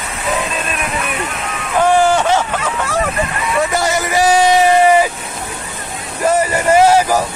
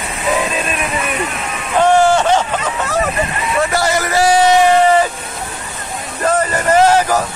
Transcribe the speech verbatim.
What the hell is that?